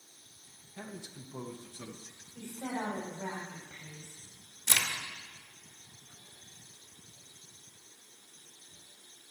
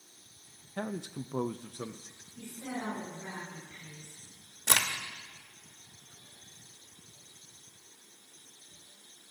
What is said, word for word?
Town is composed of some sixty... He set out at a rapid pace.